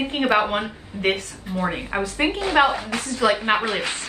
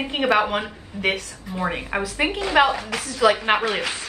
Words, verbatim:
Thinking about one this morning. I was thinking about, this is like not really a